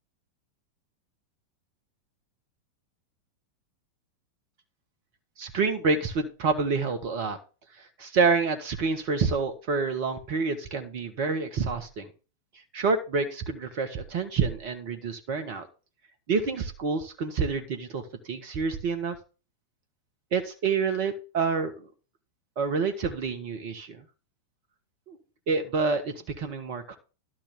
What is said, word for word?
Screen breaks would probably help a lot. Staring at screens for so for long periods can be very exhausting. Short breaks could refresh attention and reduce burnout. Do you think schools consider digital fatigue seriously enough? It's a, rela- uh, a relatively new issue, it, but it's becoming more common.